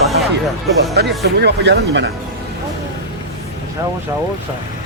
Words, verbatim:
Iya, coba tadi sebelumnya waktu jalan gimana? Usah, usah, usah.